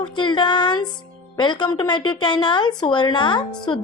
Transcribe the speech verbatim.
Children, welcome to my YouTube channel Suvarna Sudha.